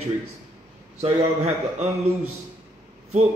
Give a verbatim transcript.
So y'all gonna have to unloose foot